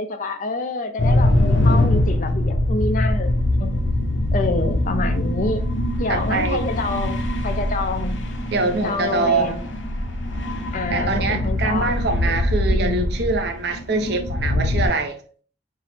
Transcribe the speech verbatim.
จะว่าเออจะได้แบบมีห้องมีจิตระเบียบพวกนี้นั่นเออประมาณนี้เดี๋ยวงั้นใครจะจองใครจะจองเดี๋ยวหนูจะจองแต่ตอนนี้การบ้านของนาคืออย่าลืมชื่อร้าน Master Chef ของนาว่าชื่ออะไร